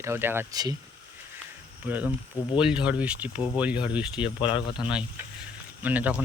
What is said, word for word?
এটাও দেখাচ্ছি। পুরো একদম প্রবল ঝড় বৃষ্টি, প্রবল ঝড় বৃষ্টি বলার কথা নয়। মানে তখন